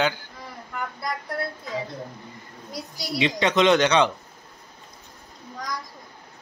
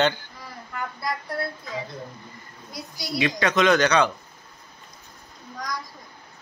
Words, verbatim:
Gift खोलो दिखाओ।